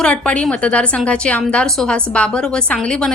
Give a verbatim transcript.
आटपाडी मतदारसंघाचे आमदार सुहास बाबर व सांगली वन